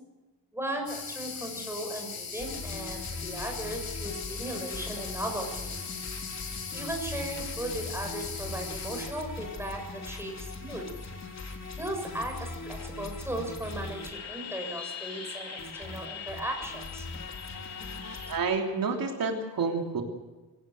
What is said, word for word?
One through control and rhythm, and the other through stimulation and novelty. Even sharing food with others provide emotional feedback that shapes mood. Meals act as flexible tools for managing internal states and external interactions. I've noticed that home cooked